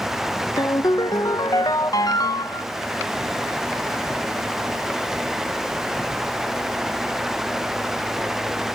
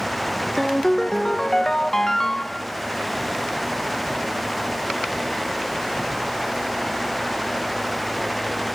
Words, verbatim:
(no speech)